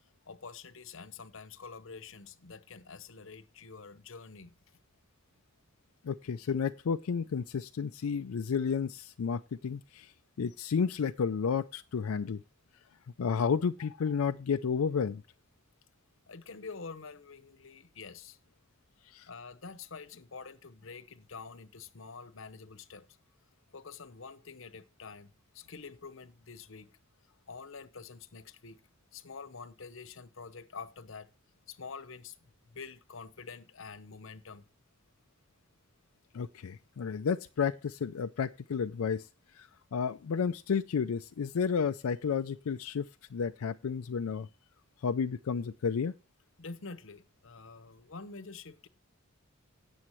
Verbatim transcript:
opportunities, and sometimes collaborations that can accelerate your journey. Okay, so networking, consistency, resilience, marketing, it seems like a lot to handle. Uh, how do people not get overwhelmed? It can be overwhelmingly, yes. Uh, that's why it's important to break it down into small, manageable steps. Focus on one thing at a time. Skill improvement this week, online presence next week, small monetization project after that. Small wins build confidence and momentum. Okay, all right, that's practice, uh, practical advice. Uh, but I'm still curious, is there a psychological shift that happens when a hobby becomes a career? Definitely. Uh, one major shift